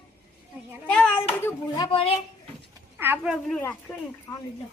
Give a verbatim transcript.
બધું ભૂલા પડે આપણે પેલું રાખવું ને ખાવાનું.